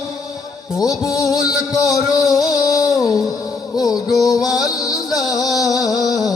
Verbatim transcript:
কবুল করো ও গো আল্লাহ।